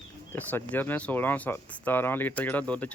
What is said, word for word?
ਤੇ ਸੱਜਰ ਨੇ सोलह सतारह लीटर ਜਿਹੜਾ ਦੁੱਧ